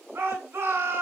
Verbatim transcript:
Advance!